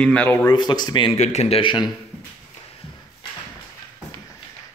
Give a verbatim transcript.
Metal roof looks to be in good condition.